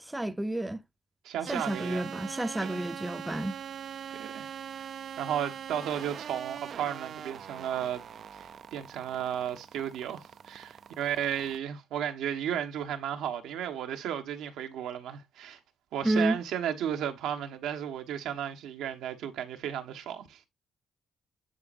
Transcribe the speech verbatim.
下一个月，下下个月吧，下下个月就要搬。对，然后到时候就从 apartment 变成了变成了 studio， 因为我感觉一个人住还蛮好的，因为我的舍友最近回国了嘛。我虽然现在住的是 apartment，嗯，但是我就相当于是一个人在住，感觉非常的爽。